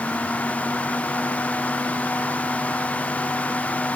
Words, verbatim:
(no speech)